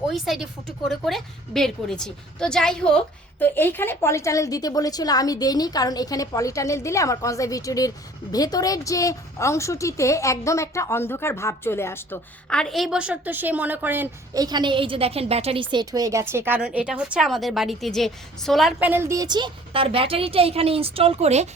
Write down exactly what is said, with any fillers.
ওই সাইডে ফুটো করে করে বের করেছি। তো যাই হোক, তো এইখানে পলিটানেল দিতে বলেছিল, আমি দেইনি, কারণ এখানে পলিটানেল দিলে আমার কনজারভেটরির ভেতরের যে অংশটিতে একদম একটা অন্ধকার ভাব চলে আসতো। আর এই বছর তো সে মনে করেন এইখানে এই যে দেখেন ব্যাটারি সেট হয়ে গেছে, কারণ এটা হচ্ছে আমাদের বাড়িতে যে সোলার প্যানেল দিয়েছি তার ব্যাটারিটা এখানে ইনস্টল করে